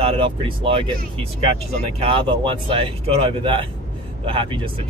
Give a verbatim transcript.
Started off pretty slow, getting a few scratches on their car, but once they got over that, they're happy just to